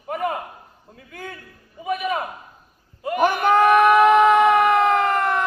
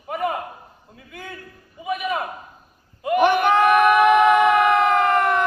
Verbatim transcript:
Kepada pemimpin upacara. Hormat!